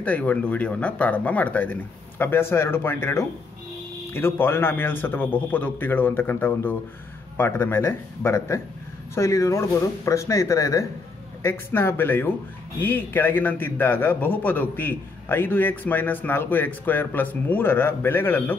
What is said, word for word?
ಈ ಒಂದು ವಿಡಿಯೋವನ್ನು ಪ್ರಾರಂಭ ಮಾಡ್ತಾ ಇದ್ದೀನಿ. ಅಭ್ಯಾಸ ಎರಡು ಪಾಯಿಂಟ್ ಎರಡು ಇದು ಪಾಲಿನಾಮಿಯಲ್ಸ್ ಅಥವಾ ಬಹುಪದೋಕ್ತಿಗಳು ಅಂತಕ್ಕಂಥ ಒಂದು ಪಾಠದ ಮೇಲೆ ಬರುತ್ತೆ. ಸೊ ಇಲ್ಲಿ ನೀವು ನೋಡ್ಬೋದು, ಪ್ರಶ್ನೆ ಈ ಥರ ಇದೆ. ಎಕ್ಸ್ನ ಬೆಲೆಯು ಈ ಕೆಳಗಿನಂತಿದ್ದಾಗ ಬಹುಪದೋಕ್ತಿ ಐದು ಎಕ್ಸ್ ಮೈನಸ್ ನಾಲ್ಕು ಎಕ್ಸ್ ಸ್ಕ್ವೇರ್ ಪ್ಲಸ್ ಮೂರರ ಬೆಲೆಗಳನ್ನು